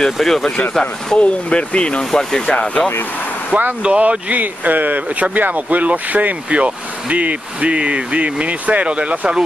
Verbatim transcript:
del periodo fascista o umbertino in qualche caso, quando oggi eh, abbiamo quello scempio di, di, di Ministero della Salute